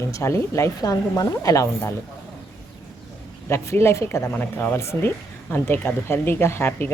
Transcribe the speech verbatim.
ఉంచాలి, life long మనం ఎలా ఉండాలి. డ్రగ్ ఫ్రీ లైఫే కదా మనకు కావాల్సింది. అంతేకాదు హెల్తీగా హ్యాపీగా